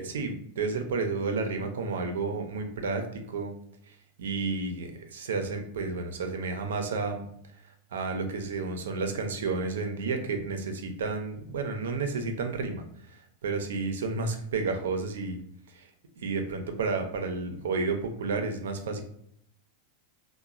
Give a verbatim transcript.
Sí, debe ser por eso la rima como algo muy práctico y se hace, pues bueno, se asemeja más a, a lo que se- son las canciones hoy en día que necesitan, bueno, no necesitan rima, pero sí son más pegajosas y, y de pronto para, para el oído popular es más fácil.